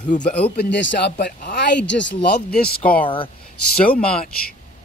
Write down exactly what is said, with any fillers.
who've opened this up, but I just love this car so much.